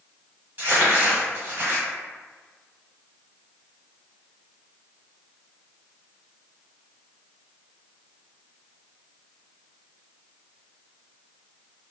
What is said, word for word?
(no speech)